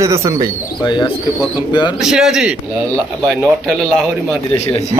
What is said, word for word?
ভাই ভাই আজকে প্রথম পেয়ার সিরাজি ভাই নট হলো লাহোরি মাদিরা সিরাজি